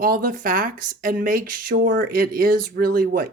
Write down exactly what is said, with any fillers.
all the facts and make sure it is really what